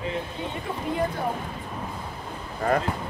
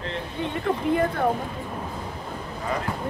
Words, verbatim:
你这个憋着我们。啊？